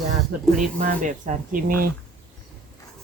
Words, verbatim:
ยาผลผลิตมาแบบสารเคมี